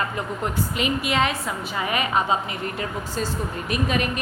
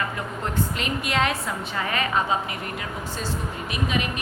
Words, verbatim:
आप लोगों को एक्सप्लेन किया है, समझाया है। आप अपने रीडर बुक से इसको रीडिंग करेंगे।